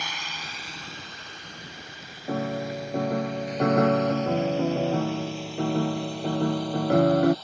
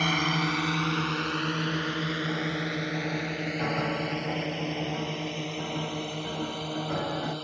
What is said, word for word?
(no speech)